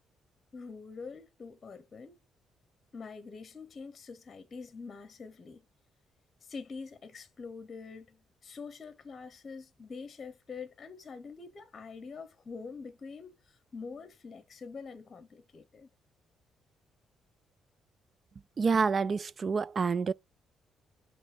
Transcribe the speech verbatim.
rural to urban, migration changed societies massively. Cities exploded, social classes they shifted, and suddenly the idea of home became more flexible and complicated. Yeah, that is true. And